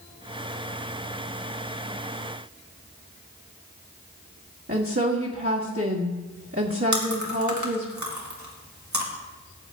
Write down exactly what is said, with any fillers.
And so he passed in, and Saladin called his